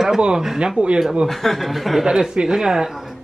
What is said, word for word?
Tak apa, nyampuk je tak apa. Dia tak ada straight sangat.